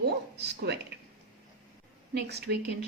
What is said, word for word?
square. Next we can